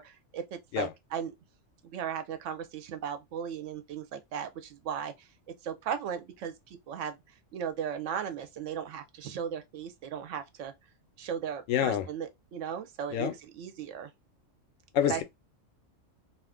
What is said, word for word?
if it's Yeah. like I'm we are having a conversation about bullying and things like that, which is why it's so prevalent because people have, you know, they're anonymous and they don't have to show their face, they don't have to show their Yeah. person that, you know, so it makes Yep. it easier. I But was I